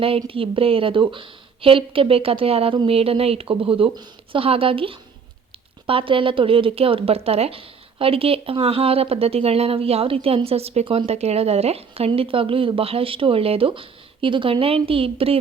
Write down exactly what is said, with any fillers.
Client ಇಬ್ಬರೇ ಇರೋದು, ಹೆಲ್ಪ್ಗೆ ಬೇಕಾದರೆ ಯಾರು ಮೇಡನ್ನು ಇಟ್ಕೋಬಹುದು. ಸೊ ಹಾಗಾಗಿ ಪಾತ್ರೆ ಎಲ್ಲ ತೊಳೆಯೋದಕ್ಕೆ ಅವ್ರು ಬರ್ತಾರೆ. ಅಡುಗೆ ಆಹಾರ ಪದ್ಧತಿಗಳನ್ನ ನಾವು ಯಾವ ರೀತಿ ಅನುಸರಿಸಬೇಕು ಅಂತ ಕೇಳೋದಾದರೆ ಖಂಡಿತವಾಗ್ಲೂ ಇದು ಬಹಳಷ್ಟು ಒಳ್ಳೆಯದು. ಇದು ಗಂಡ ಹೆಂಡತಿ ಇಬ್ಬರು